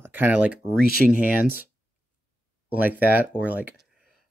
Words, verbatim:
kind of like reaching hands like that, or like